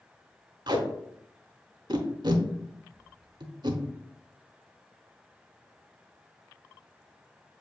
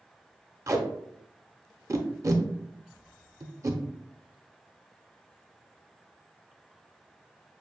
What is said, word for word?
(no speech)